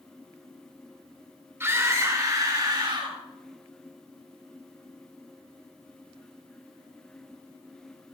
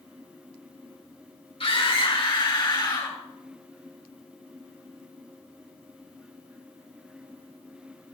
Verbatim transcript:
(no speech)